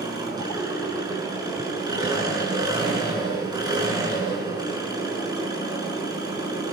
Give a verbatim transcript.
(no speech)